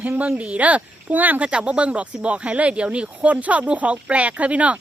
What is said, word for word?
เพ่งเบิ่งดีเด้อผู้งามเขาเจ้าบ่เบิ่งดอกสิบอกให้เลยเดี๋ยวนี้คนชอบดูของแปลกค่ะพี่น้อง